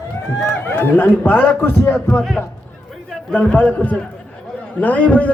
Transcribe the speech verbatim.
ನನಗೆ ಭಾಳ ಖುಷಿ ಆಯ್ತು ಮಾತ್ರ, ನನಗೆ ಭಾಳ ಖುಷಿ ನಾಯಿ ಬೈದ